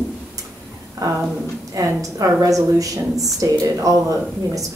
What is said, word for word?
Um, and our resolution stated all the municipalities